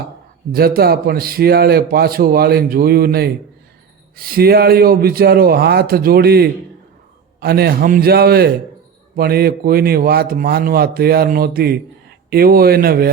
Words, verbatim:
જતાં પણ શિયાળે પાછું વાળીને જોયું નહીં. શિયાળીઓ બિચારો હાથ જોડી અને સમજાવે પણ એ કોઈની વાત માનવા તૈયાર નહોતી. એવો એને